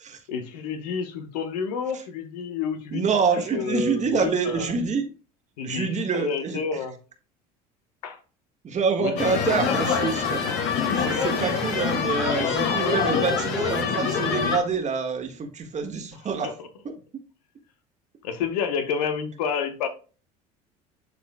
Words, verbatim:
Et tu lui dis sous le ton de l'humour, tu lui dis ou tu lui Non, dis, je, euh, je lui dis la euh, je lui dis je lui dis le j'ai inventé un terme, c'est pas cool hein, mais euh, je lui dis le bâtiment est en train de se dégrader là, il faut que tu fasses du sport. C'est bien, il y a quand même une part une part